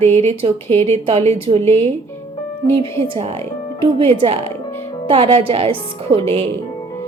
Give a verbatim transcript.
দের চোখের তলে জ্বলে নিভে যায়, ডুবে যায়, তারা যায় স্খলে।